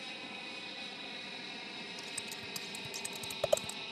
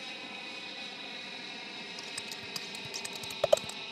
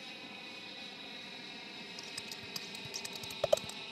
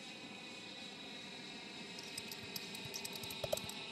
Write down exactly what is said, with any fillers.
(no speech)